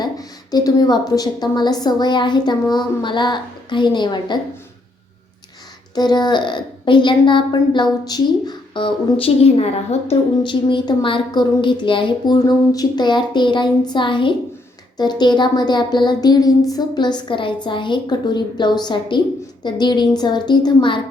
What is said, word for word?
ते तुम्ही वापरू शकता. मला सवय आहे त्यामुळं मला काही नाही वाटत. तर पहिल्यांदा आपण ब्लाऊजची उंची घेणार आहोत. तर उंची मी इथं मार्क करून घेतली आहे. पूर्ण उंची तयार तेरा इंच आहे. तर तेरामध्ये आपल्याला दीड इंच प्लस करायचं आहे कटोरी ब्लाऊजसाठी. तर दीड इंचावरती इथं मार्क